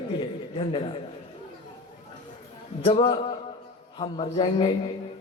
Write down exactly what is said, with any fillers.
ध्यान देना, जब हम मर जाएंगे